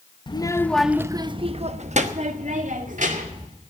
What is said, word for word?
No one, because Peacock snowed and ate eggs.